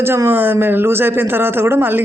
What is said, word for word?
కొంచెం లూజ్ అయిపోయిన తర్వాత కూడా మళ్ళీ